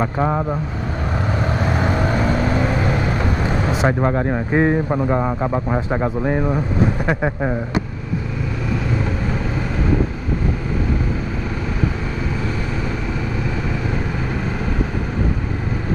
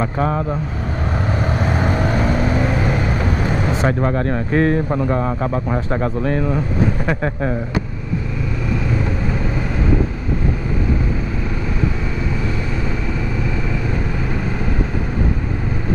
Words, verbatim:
Sacada. Vou sair devagarinho aqui para não acabar com o resto da gasolina.